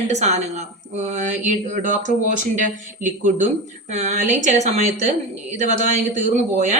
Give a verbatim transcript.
രണ്ട് സാധനങ്ങളാണ്, ഈ ഡോക്ടർ വാഷിൻ്റെ ലിക്വിഡും അല്ലെങ്കിൽ ചില സമയത്ത് ഇത് അഥവാ എനിക്ക് തീർന്നു പോയാൽ